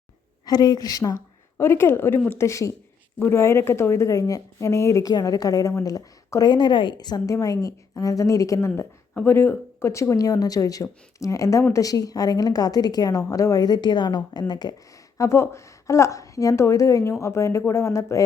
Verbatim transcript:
ഹരേ കൃഷ്ണ. ഒരിക്കൽ ഒരു മുത്തശ്ശി ഗുരുവായൂരൊക്കെ തൊഴുത് കഴിഞ്ഞ് ഇങ്ങനെ ഇരിക്കുകയാണ് ഒരു കടയുടെ മുന്നിൽ. കുറേ നേരമായി, സന്ധ്യ മയങ്ങി, അങ്ങനെ തന്നെ ഇരിക്കുന്നുണ്ട്. അപ്പോൾ ഒരു കൊച്ചു കുഞ്ഞ് വന്ന് ചോദിച്ചു, എന്താ മുത്തശ്ശി, ആരെങ്കിലും കാത്തിരിക്കുകയാണോ അതോ വഴിതെറ്റിയതാണോ എന്നൊക്കെ. അപ്പോൾ അല്ല, ഞാൻ തൊഴുത് കഴിഞ്ഞു, അപ്പോൾ എൻ്റെ കൂടെ വന്ന